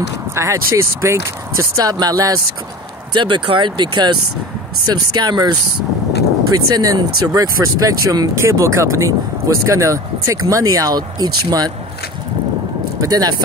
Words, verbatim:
I had Chase Bank to stop my last debit card because some scammers pretending to work for Spectrum Cable Company was gonna take money out each month. But then I